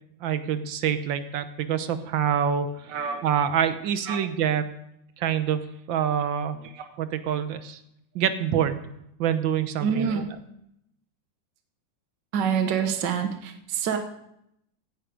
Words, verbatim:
I could say it like that because of how uh, I easily get kind of uh, what they call this, get bored when doing something like Mm, that. I understand. So